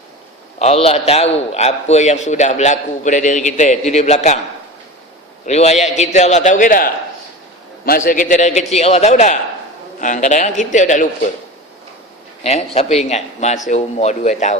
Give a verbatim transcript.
Allah tahu apa yang sudah berlaku pada diri kita, itu di belakang. Riwayat kita Allah tahu ke tak? Masa kita dari kecil Allah tahu tak? Ha, kadang-kadang kita dah lupa. Eh, siapa ingat masa umur dua tahun?